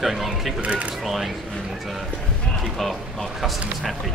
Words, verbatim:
Going on, keep the vehicles flying and uh, keep our, our customers happy.